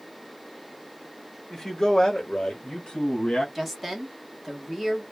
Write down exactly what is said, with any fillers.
If you go at it right, you two will react. Just then, the rear